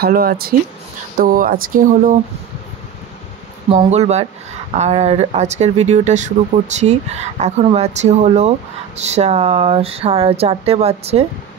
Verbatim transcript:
ভালো আছি। তো আজকে হলো মঙ্গলবার আর আজকের ভিডিওটা শুরু করছি। এখন বাজছে হলো চারটে বাজছে